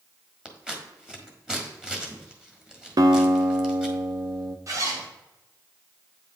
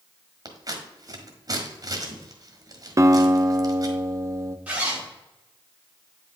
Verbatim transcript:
(no speech)